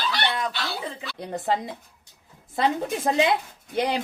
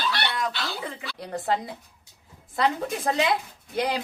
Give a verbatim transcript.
அந்த எங்க சன்னு சன்குட்டி சொல்லு ஏன்